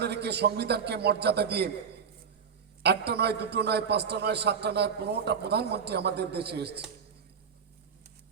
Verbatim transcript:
রেখে সংবিধানকে মর্যাদা দিয়ে একটা নয়, দুটো নয়, পাঁচটা নয়, সাতটা নয়, পনেরোটা প্রধানমন্ত্রী আমাদের দেশে এসেছে।